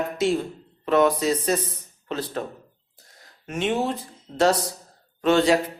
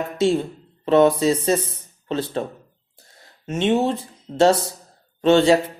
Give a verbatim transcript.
Active processes, full stop. News दस project